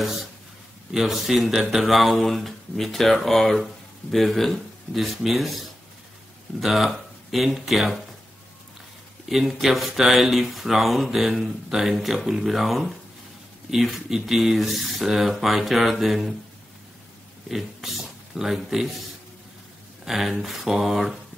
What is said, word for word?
you have seen that the round, meter or bevel, this means the end cap. End cap style, if round, then the end cap will be round. If it is uh, mitre, then it's like this. And for